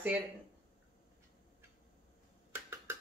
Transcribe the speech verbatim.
ser